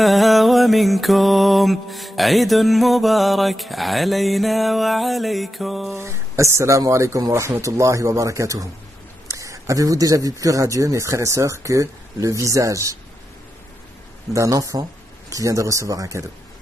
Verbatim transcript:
ومنكم عيد مبارك علينا وعليكم. Assalamu alaikum wa rahmatullahi wa barakatuh. Avez-vous déjà vu plus radieux, mes frères et sœurs, que le visage d'un enfant qui vient de recevoir un cadeau?